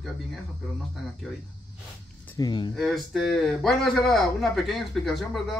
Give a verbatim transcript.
ya bien eso, pero no están aquí ahorita. Sí. Este, bueno, esa era una pequeña explicación, ¿verdad?